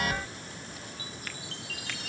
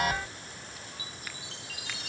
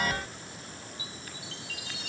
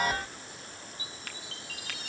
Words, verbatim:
(no speech)